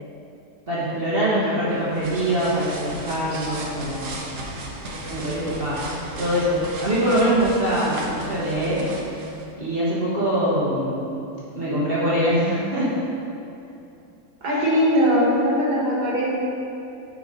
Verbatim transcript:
para explorar nuestro propio objetivo, para expresarnos, para todo eso. A mí por lo menos me gusta, me gusta leer y hace poco me compré acuarelas. ¡Ay, qué lindo! Me encantan las acuarelas.